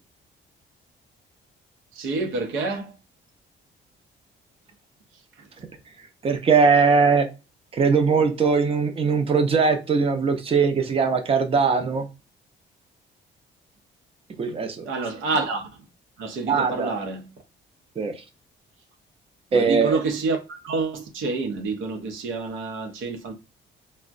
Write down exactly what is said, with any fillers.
Sì, perché? Perché credo molto in un, in un progetto di una blockchain che si chiama Cardano, di cui adesso Ah, no, Ada, ne ho sentito Ada, parlare. sì. Ma dicono E che sia una ghost chain, dicono che sia una chain fantastica.